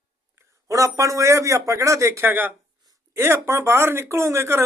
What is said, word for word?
ਹੁਣ ਆਪਾਂ ਨੂੰ ਇਹ ਆ ਵੀ ਆਪਾਂ ਕਿਹੜਾ ਦੇਖਿਆਗਾ, ਇਹ ਆਪਾਂ ਬਾਹਰ ਨਿਕਲੋਗੇ ਘਰ